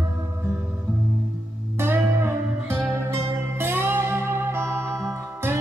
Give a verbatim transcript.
(no speech)